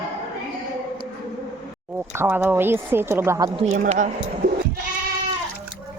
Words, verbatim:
ও খাওয়া দাওয়া হয়ে গেছে, চলো হাত ধুই আমরা।